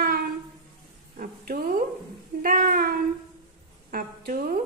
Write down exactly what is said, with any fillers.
up to down, up to